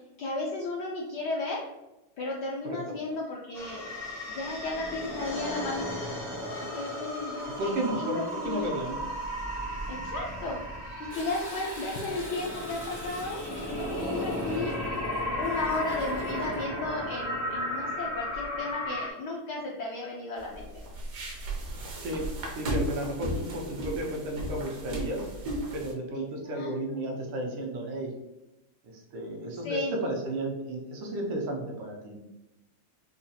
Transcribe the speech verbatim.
que a veces uno ni quiere ver, pero terminas Correcto. viendo porque ya ya la tienes ahí a la mano. ¿Por qué no? ¿Por por qué no verla, no? Exacto, y que ya después ves el tiempo que ha pasado y dices: "¿Por qué perdí una hora de mi vida viendo en en, no sé, cualquier tema que nunca se te había venido a la mente?". Sí, sí, que a lo mejor tú por tu propia cuenta nunca buscarías, pero de pronto este Ajá. algoritmo ya te está diciendo: "Hey, este, eso te eso te Sí. parecería, eh, eso sería interesante para ti".